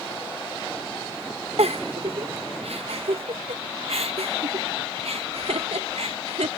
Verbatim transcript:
(no speech)